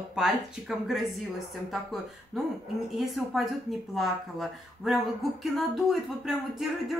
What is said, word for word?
пальчиком грозилась всем такое. Ну, если упадет, не плакала. Прям вот губки надует, вот прям вот держи, держи.